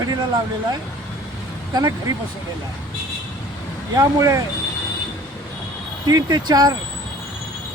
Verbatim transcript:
गाडीला लावलेला आहे, त्यांना घरी बसवलेला आहे. यामुळे तीन ते चार